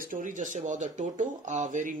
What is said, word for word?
story just about the Toto, a very